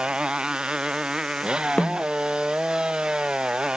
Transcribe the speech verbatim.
(no speech)